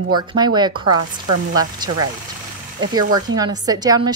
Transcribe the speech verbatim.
Work my way across from left to right. If you're working on a sit-down machine,